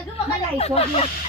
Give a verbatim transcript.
Gumakalay.